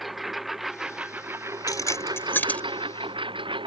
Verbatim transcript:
(no speech)